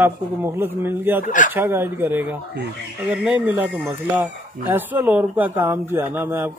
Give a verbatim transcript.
आपको कोई मुखलिस मिल गया तो अच्छा गाइड करेगा, अगर नहीं मिला तो मसला। एस्ट्रल ऑर्ब का काम जो है ना, मैं आपको